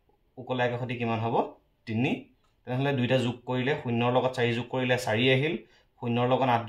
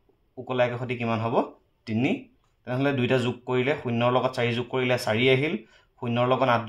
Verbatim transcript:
উকলা একৰ সৈতে কিমান হ'ব তিনি তেনেহলে দুইটা যোগ কৰিলে শূন্যৰ লগত চাৰি যোগ কৰিলে চাৰি আহিল শূন্যৰ লগত আঠ